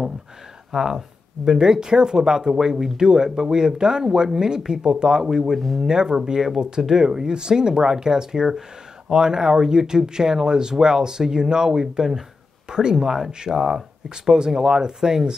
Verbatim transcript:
Uh, been very careful about the way we do it, but we have done what many people thought we would never be able to do. You've seen the broadcast here on our YouTube channel as well, so you know we've been pretty much uh, exposing a lot of things